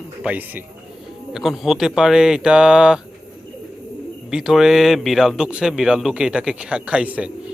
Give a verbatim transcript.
পাইছি। এখন হতে পারে এটা ভিতরে বিড়াল ঢুকছে, বিড়াল ঢুকে এটাকে খাইছে।